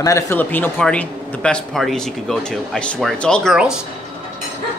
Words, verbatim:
I'm at a Filipino party, the best parties you could go to. I swear, it's all girls.